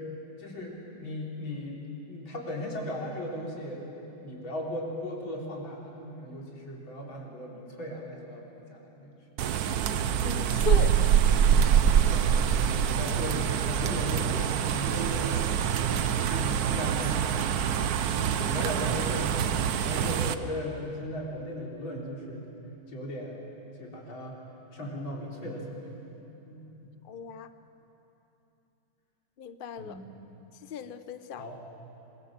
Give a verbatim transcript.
就是你你他本身想表达这个东西，你不要过过度的放大它，尤其是不要把很多民粹啊乱七八糟加在里面去。对。现在国内的舆论就是就有点就把它上升到民粹的层面。哎呀，明白了，谢谢你的分享。